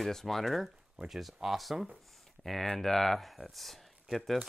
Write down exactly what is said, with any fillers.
this monitor, which is awesome. And uh, let's get this